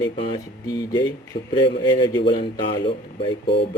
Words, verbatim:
Ika nga si D J Supremo Energy Walang Talo by Cobra.